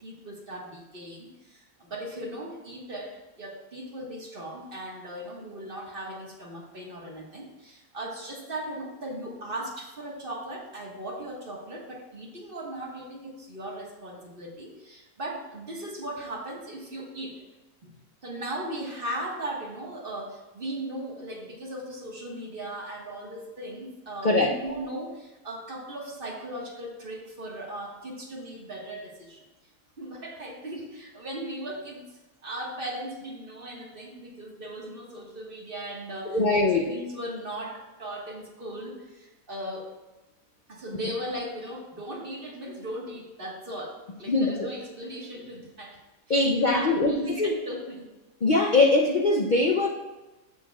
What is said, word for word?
teeth will start decaying. But if you don't eat it, your teeth will be strong, and uh, you know you will not have any stomach pain or anything. Uh, it's just that you know that you asked for a chocolate, I bought you a chocolate, but eating or not eating, it's your responsibility. But this is what happens if you eat. So now we have that, you know, uh, we know, like because of the social media and all these things, uh, we Correct. do know a couple of psychological tricks for uh, kids to make better decisions. But I think when we were kids, our parents didn't know anything because there was no social media, and uh, these Right. things were not taught in school. Uh, so they were like, you know, don't eat it means don't eat. That's all. Like there is no explanation to that. Exactly. That It's was because, said to me. yeah, it, it's because they were